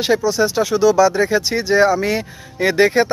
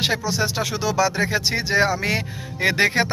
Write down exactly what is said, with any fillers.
সেই প্রসেসটা শুধু বাদ রেখেছি যে আমি দেখে